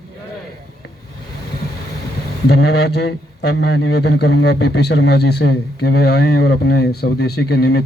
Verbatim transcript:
धन्यवाद जी। अब मैं निवेदन करूंगा बीपी शर्मा जी से कि वे आएं और अपने स्वदेशी के निमित्त